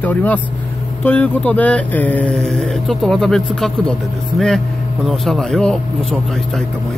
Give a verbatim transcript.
っております。ということで、えー、ちょっとまた別角度でですね、この車内をご紹介したいと思います。